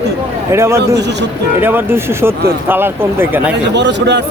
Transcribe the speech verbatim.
এটা আবার দুইশো সত্তর এটা আবার দুইশো সত্তর কালার কম দেখে নাকি বড় ছোট